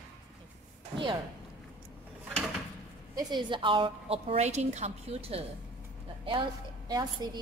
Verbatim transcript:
Here, this is our operating computer, the L C D